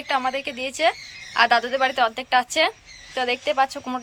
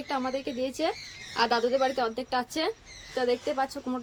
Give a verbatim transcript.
একটা আমাদেরকে দিয়েছে আর দাদুদের বাড়িতে অর্ধেকটা আছে। তো দেখতে পাচ্ছ কুমড়ো